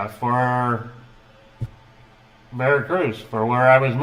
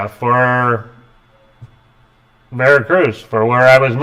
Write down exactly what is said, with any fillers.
for Veracruz, for where I was moving.